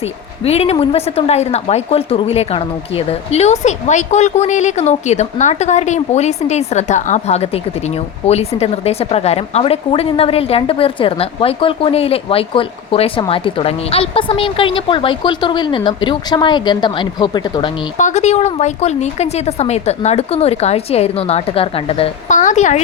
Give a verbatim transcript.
വീടിന് മുൻവശത്തുണ്ടായിരുന്ന വൈക്കോൽ തുറുവിലേക്കാണ് നോക്കിയത്. ലൂസി വൈക്കോൽ കൂനയിലേക്ക് നോക്കിയതും നാട്ടുകാരുടെയും പോലീസിന്റെയും ശ്രദ്ധ ആ ഭാഗത്തേക്ക് തിരിഞ്ഞു. പോലീസിന്റെ നിർദ്ദേശപ്രകാരം അവിടെ കൂടി നിന്നവരിൽ രണ്ടുപേർ ചേർന്ന് വൈക്കോൽ കൂനയിലെ വൈക്കോൽ കുറേശ്ശെ മാറ്റി തുടങ്ങി. അല്പസമയം കഴിഞ്ഞപ്പോൾ വൈക്കോൽ തുറുവിൽ നിന്നും രൂക്ഷമായ ഗന്ധം അനുഭവപ്പെട്ടു തുടങ്ങി. പകുതിയോളം വൈക്കോൽ നീക്കം ചെയ്ത സമയത്ത് നടുക്കുന്ന ഒരു കാഴ്ചയായിരുന്നു നാട്ടുകാർ കണ്ടത്. പാതി